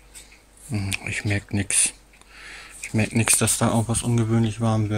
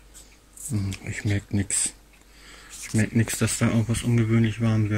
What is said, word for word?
Ich merke nichts. Ich merke nichts, dass da auch was ungewöhnlich warm wird.